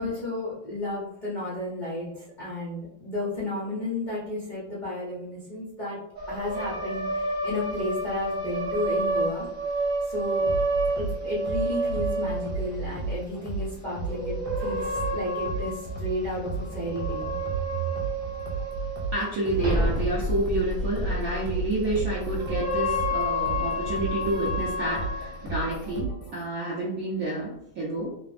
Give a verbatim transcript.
Also love the northern lights and the phenomenon that you said, the bioluminescence that has happened in a place that I've been to in Goa. So it, it really feels magical and everything is sparkling. It feels like it is straight out of a fairy tale. Actually, they are. They are so beautiful, and I really wish I could get this uh, opportunity to witness that directly. Uh, I haven't been there ever.